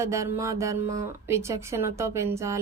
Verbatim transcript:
ధర్మ ధర్మ విచక్షణతో పెంచాలి.